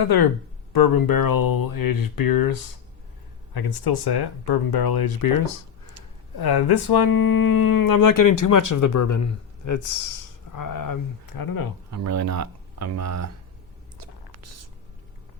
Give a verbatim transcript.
Other bourbon barrel aged beers, I can still say it, bourbon barrel aged beers. Uh, this one, I'm not getting too much of the bourbon. It's, I'm, I don't know. I'm really not. I'm, uh, it's,